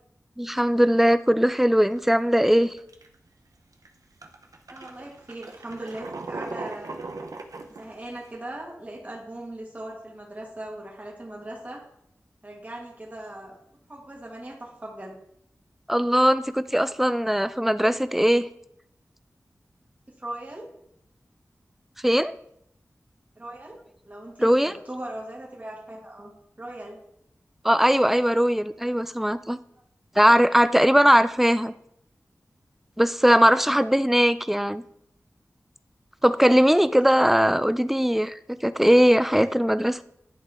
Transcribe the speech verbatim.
الحمد لله كله حلو، انتي عاملة ايه؟ انا والله بخير الحمد لله. كنت قاعده زهقانه كده، لقيت البوم لصور في المدرسه ورحلات المدرسه. رجعني كده حقبه زمنيه تحفه بجد. الله، انتي كنتي اصلا في مدرسة ايه؟ في رويال. فين؟ رويال، لو انتي في رويال. اكتوبر او زي هتبقي عارفاها. اه رويال. اه ايوه ايوه رويال، ايوه سمعتها. عار... عار... تقريبا عارفاها، بس معرفش حد هناك يعني. طب كلميني كده، قوليلي كانت ايه حياة المدرسة؟